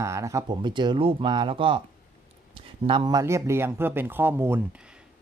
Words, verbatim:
หานะครับผมไปเจอรูปมาแล้วก็นำมาเรียบเรียงเพื่อเป็นข้อมูล